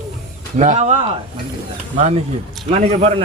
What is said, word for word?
না মানিকের মানিকের পরে